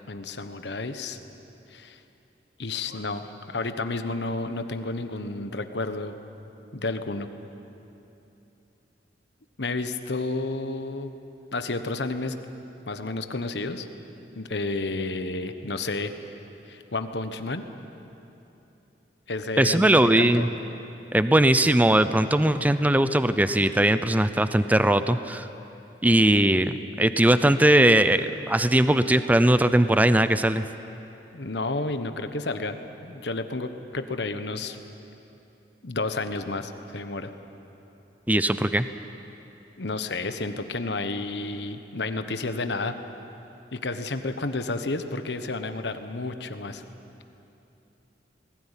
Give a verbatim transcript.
en samuráis. Y no, ahorita mismo no, no tengo ningún recuerdo de alguno. Me he visto así otros animes más o menos conocidos. De, no sé, One Punch Man. Ese Ese me me lo encantó. vi. Es buenísimo. De pronto mucha gente no le gusta porque sí, está bien, el personaje está bastante roto. Y estoy bastante... Hace tiempo que estoy esperando otra temporada y nada que sale. No, y no creo que salga. Yo le pongo que por ahí unos dos años más se demora. ¿Y eso por qué? No sé, siento que no hay, no hay noticias de nada. Y casi siempre cuando es así es porque se van a demorar mucho más.